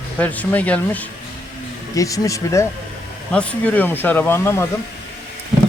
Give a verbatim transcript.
Perçime gelmiş. Geçmiş bile. Nasıl yürüyormuş araba anlamadım.